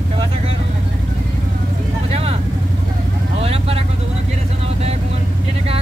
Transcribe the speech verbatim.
Te va a sacar un... ¿Cómo se llama? Ahora para cuando uno quiere hacer una botella con el... Tiene que